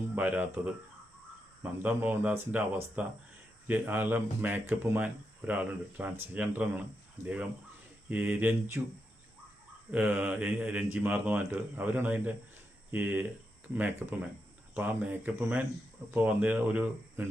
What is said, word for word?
വരാത്തത്. മമത മോഹൻദാസിൻ്റെ അവസ്ഥ, ആളെ മേക്കപ്പ് മാൻ ഒരാളുണ്ട്, ട്രാൻസ്ജെൻഡറാണ് അദ്ദേഹം, ഈ രഞ്ജു രഞ്ജിമാർന്ന് പറഞ്ഞിട്ട് അവരാണ് അതിൻ്റെ ഈ മേക്കപ്പ് മാൻ. അപ്പോൾ ആ മേക്കപ്പ് മാൻ ഇപ്പോൾ വന്ന് ഒരു